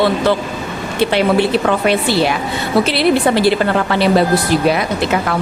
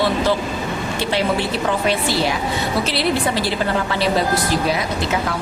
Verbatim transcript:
Untuk kita yang memiliki profesi ya, mungkin ini bisa menjadi penerapan yang bagus juga ketika kamu